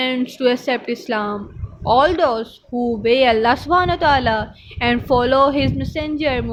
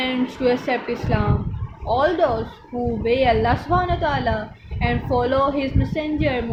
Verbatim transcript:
and to accept Islam. All those who obey Allah subhanahu wa ta'ala and follow His Messenger